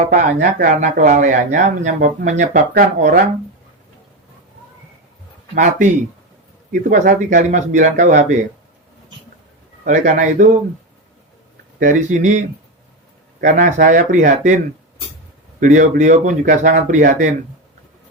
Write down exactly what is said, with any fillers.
Kelupaaannya karena kelalaiannya menyebab, menyebabkan orang mati. Itu pasal tiga lima sembilan K U H P. Oleh karena itu, dari sini, karena saya prihatin, beliau-beliau pun juga sangat prihatin,